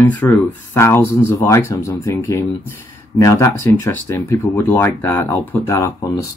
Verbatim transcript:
through thousands of items. I'm thinking, now that's interesting, people would like that, I'll put that up on the